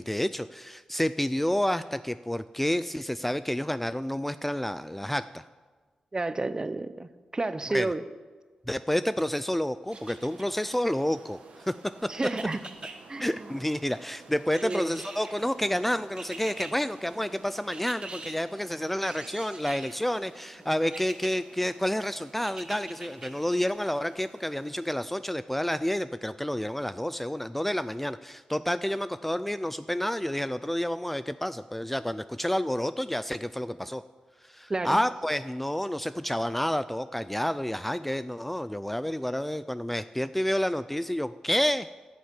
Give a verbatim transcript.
De hecho, se pidió hasta que por qué, si se sabe que ellos ganaron, no muestran la, las actas. Ya, ya, ya, ya, ya. Claro, sí, bueno, obvio. Después de este proceso loco, porque esto es un proceso loco. Mira, después de este proceso loco, no, que ganamos, que no sé qué, que bueno, que vamos a ver qué pasa mañana, porque ya después que se cierran las elecciones, las elecciones, a ver qué, qué, qué, cuál es el resultado y tal. Y que se, entonces no lo dieron a la hora que, porque habían dicho que a las ocho, después a las diez, y después creo que lo dieron a las doce, una, dos de la mañana. Total que yo me acosté a dormir, no supe nada, yo dije el otro día vamos a ver qué pasa. Pues ya cuando escuché el alboroto ya sé qué fue lo que pasó. Claro. Ah, pues no, no se escuchaba nada, todo callado, y ajá, que no, yo voy a averiguar a ver, cuando me despierto y veo la noticia y yo, ¿qué?